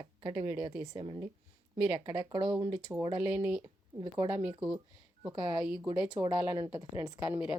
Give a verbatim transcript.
చక్కటి వీడియో తీసామండి. మీరు ఎక్కడెక్కడో ఉండి చూడలేని ఇవి కూడా మీకు ఒక ఈ గుడే చూడాలని ఉంటుంది ఫ్రెండ్స్. కానీ మీరు